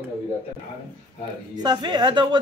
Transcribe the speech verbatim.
صافي هذا هو